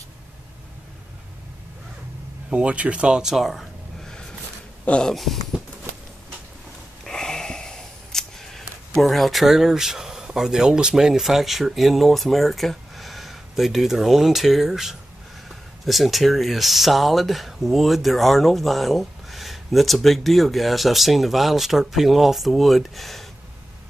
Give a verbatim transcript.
and what your thoughts are. Uh, Murhow Trailers are the oldest manufacturer in North America. They do their own interiors. This interior is solid wood. There are no vinyl. And that's a big deal, guys. I've seen the vinyl start peeling off the wood.